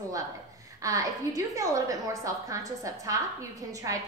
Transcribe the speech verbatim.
Love it. Uh, if you do feel a little bit more self-conscious up top, you can try